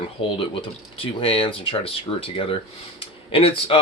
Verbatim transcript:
and hold it with the two hands and try to screw it together. And it's uh,